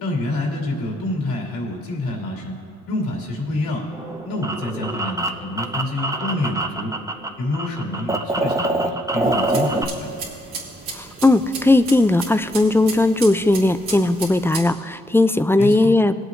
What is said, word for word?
像原来的这个动态还有静态拉伸用法其实不一样。那我在家的话呢，可能房间动力不足，有没有什么有趣的小方法可以让我坚持下来？嗯，可以定个二十分钟专注训练，尽量不被打扰，听喜欢的音乐。